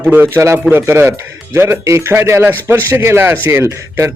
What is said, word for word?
पुढं चला पुढं करत जर एखाद्याला स्पर्श केला असेल तर